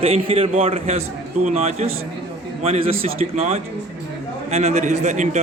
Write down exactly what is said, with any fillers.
The inferior border has two notches. One is a cystic notch, another is the inter